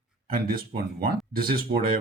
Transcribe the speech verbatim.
and this one one. This is what I have